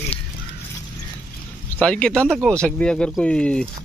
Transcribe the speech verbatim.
उस्ताद कितना तक हो सकती है अगर कोई